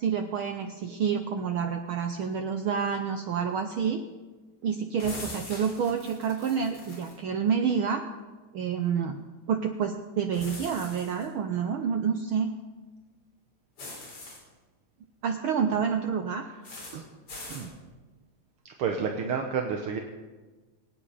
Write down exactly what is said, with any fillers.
si le pueden exigir como la reparación de los daños o algo así. Y si quieres, o sea, yo lo puedo checar con él, ya que él me diga, eh, porque pues debería haber algo, ¿no? No, no sé. ¿Has preguntado en otro lugar? Pues la clínica donde estoy